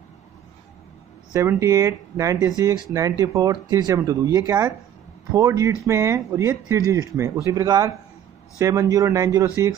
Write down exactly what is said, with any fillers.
Seventy eight, ninety six, ninety four, three seventy two, ये क्या है फोर डिजिट्स में है और ये थ्री डिजिट्स में। उसी प्रकार seven zero nine zero six,